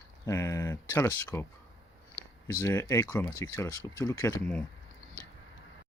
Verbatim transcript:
uh, telescope, is an achromatic telescope, to look at the moon.